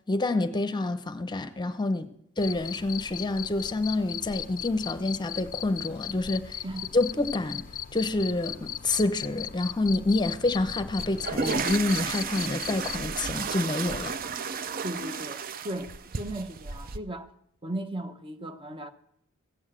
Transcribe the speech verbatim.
一旦你背上了防战，然后你的人生实际上就相当于在一定条件下被困住了，就是你就不敢就是辞职，然后你你也非常害怕被裁员，因为你害怕你的贷款的钱就没有了。对对对对，真的是这样。这个我那天我和一个朋友聊。